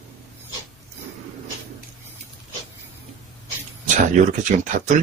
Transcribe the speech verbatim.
자, 요렇게 지금 다 뚫려